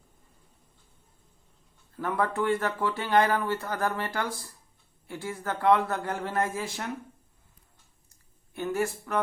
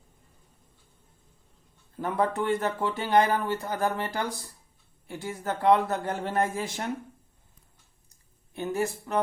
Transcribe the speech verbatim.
Number two is the coating iron with other metals. It is the called the galvanization. In this process